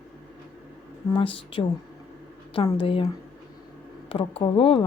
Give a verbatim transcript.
мастю, там, де я проколола.